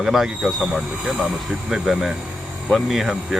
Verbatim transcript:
ಮಗನಾಗಿ ಕೆಲಸ ಮಾಡಲಿಕ್ಕೆ ನಾನು ಸಿದ್ಧನಿದ್ದೇನೆ ಬನ್ನಿ ಅಂತ